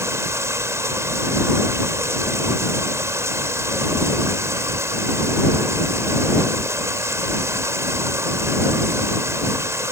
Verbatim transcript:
(no speech)